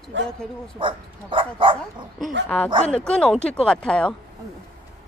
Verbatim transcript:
내가 데리고서 가볼까? 아, 끈, 끈 엉킬 것 같아요.